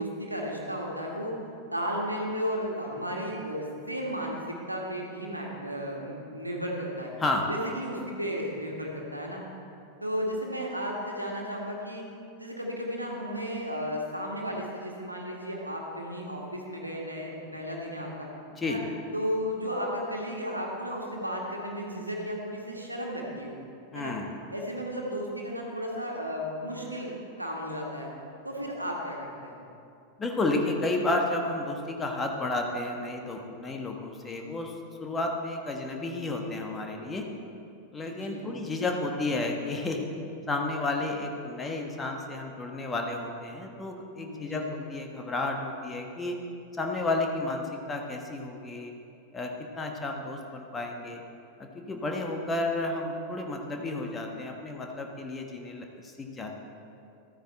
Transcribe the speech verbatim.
दोस्ती का रिश्ता होता है वो तालमेल पे और हमारी सेम मानसिकता पे भी निर्भर करता है। हाँ। बेसिकली उसी पे निर्भर करता है ना। तो जैसे मैं आपसे जानना चाहूँगा कि जैसे कभी-कभी ना हमें अ, सामने वाले से जैसे मान लीजिए आप कहीं ऑफिस में गए हैं, पहला दिन है आपका, जी। है ना? तो जो आपका कलीग है आपको ना उससे बात करने में झिझक या थोड़ी-सी शर्म लगती होगी, है ना? हम्म। ऐसे में मतलब दोस्ती करना थोड़ा-सा अ, मुश्किल काम हो जाता है। तो फिर आप क्या करते हैं? बिल्कुल, देखिए कई बार जब हम दोस्ती का हाथ बढ़ाते हैं नए दो नए लोगों से, वो शुरुआत में एक अजनबी ही होते हैं हमारे लिए, लेकिन थोड़ी झिझक होती है कि सामने वाले एक नए इंसान से हम जुड़ने वाले होते हैं, तो एक झिझक होती है, घबराहट होती है कि सामने वाले की मानसिकता कैसी होगी, अ, कितना अच्छा हम दोस्त बन पाएँगे। अ, क्योंकि बड़े होकर हम थोड़े मतलबी हो जाते हैं, अपने मतलब के लिए जीने ल सीख जाते हैं।